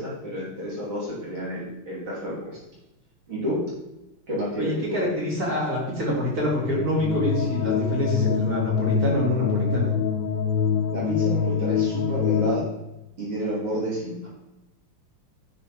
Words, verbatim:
pero entre esos dos se pelean el, el tazo de puesto. ¿Y tú? ¿Qué más tienes? Oye, ¿qué caracteriza a la pizza napolitana? Porque no ubico bien si las diferencias entre la napolitana o no napolitana. La pizza napolitana es súper delgada y tiene los bordes sin